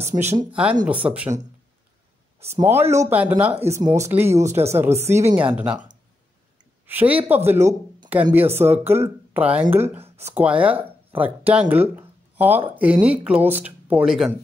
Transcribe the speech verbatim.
transmission and reception. Small loop antenna is mostly used as a receiving antenna. Shape of the loop can be a circle, triangle, square, rectangle, or any closed polygon.